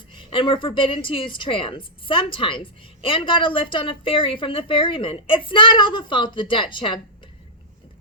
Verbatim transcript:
and were forbidden to use trams. Sometimes Anne got a lift on a ferry from the ferryman. It's not all the fault of the Dutch have